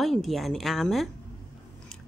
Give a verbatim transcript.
يعني أعمى.